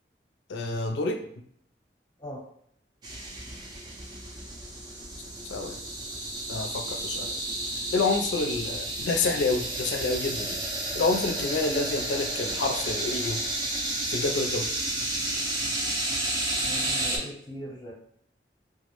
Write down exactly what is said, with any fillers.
آه، دوري. اه. ثواني، انا افكر في سؤال. ايه العنصر ال... ده سهل قوي، ده سهل قوي جدا. العنصر الكيميائي الذي يمتلك الحرف الايو في الجدول الدوري؟ كتير.